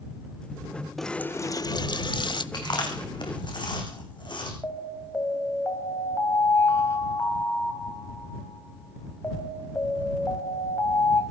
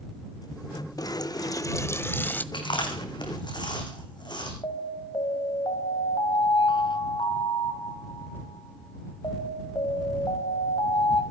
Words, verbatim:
(no speech)